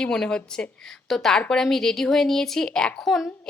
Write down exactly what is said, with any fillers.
মনে হচ্ছে। তো তারপরে আমি রেডি হয়ে নিয়েছি। এখন